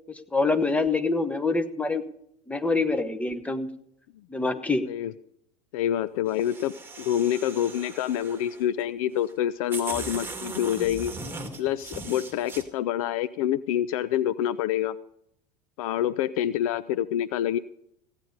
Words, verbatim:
कुछ प्रॉब्लम हो जाए, लेकिन वो मेमोरीज तुम्हारे मेमोरी में रहेगी एकदम, दिमाग की। सही सही बात है भाई, मतलब घूमने का घूमने का मेमोरीज भी हो जाएंगी, दोस्तों के साथ मौज मस्ती भी हो जाएगी। प्लस वो ट्रैक इतना बड़ा है कि हमें तीन चार दिन रुकना पड़ेगा, पहाड़ों पे टेंट लगा के रुकने का लगे